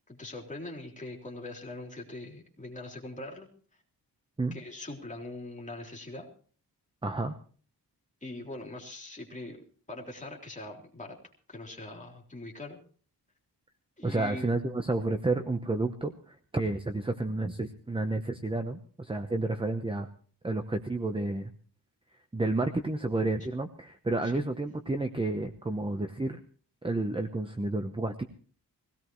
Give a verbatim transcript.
que te sorprendan y que cuando veas el anuncio te den ganas de comprarlo, Mm, que suplan una necesidad ajá. y bueno, más si pri- para empezar, que sea barato, que no sea aquí muy caro. O sea, al Y final te vas a ofrecer un producto que satisface una neces- una necesidad, ¿no? O sea, haciendo referencia al objetivo de, del marketing, se podría decir, ¿no? Pero al sí, mismo tiempo tiene que, como decir el, el consumidor, buah, tío,